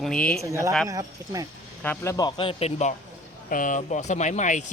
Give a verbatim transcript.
ตรงนี้สัญลักษณ์นะครับ X Max ครับและเบาะก็จะเป็นเบาะเอ่อเบาะสมัยใหม่